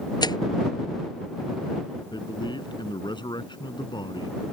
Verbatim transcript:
They believed in the resurrection of the body